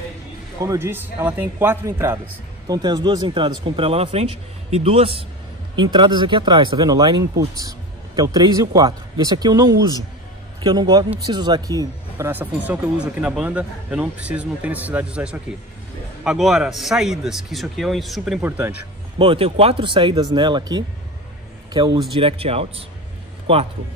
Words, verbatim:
Como eu disse, ela tem quatro entradas. Então tem as duas entradas com pré lá na frente e duas entradas aqui atrás, tá vendo? Line inputs, que é o três e o quatro. Esse aqui eu não uso, porque eu não gosto, não preciso usar aqui para essa função que eu uso aqui na banda, eu não preciso, não tenho necessidade de usar isso aqui. Agora, saídas, que isso aqui é super importante. Bom, eu tenho quatro saídas nela aqui, que é os direct outs. Quatro.